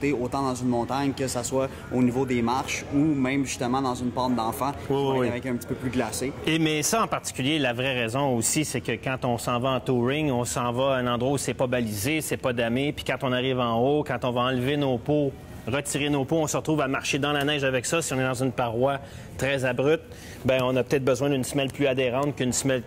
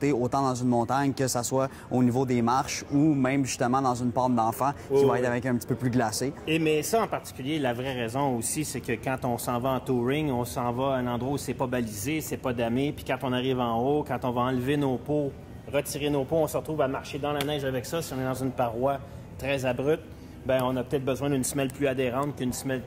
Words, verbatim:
autant dans une montagne que ça soit au niveau des marches ou même justement dans une pente d'enfant qui oh, va être oui. avec un petit peu plus glacé. Et mais ça en particulier, la vraie raison aussi, c'est que quand on s'en va en touring, on s'en va à un endroit où c'est pas balisé, c'est pas damé, puis quand on arrive en haut, quand on va enlever nos pots, retirer nos pots, on se retrouve à marcher dans la neige avec ça. Si on est dans une paroi très abrupte, ben on a peut-être besoin d'une semelle plus adhérente qu'une semelle